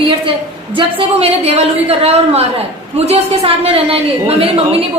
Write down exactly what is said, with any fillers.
से जब से वो मेरे देवालूरी कर रहा है और मार रहा है, मुझे उसके साथ में रहना नहीं है। मेरी मम्मी नहीं